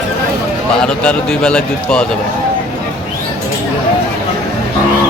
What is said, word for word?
বারো তেরো দুই বেলায় দুধ পাওয়া যাবে।